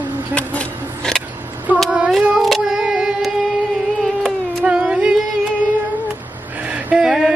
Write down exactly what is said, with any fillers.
Fly away from here.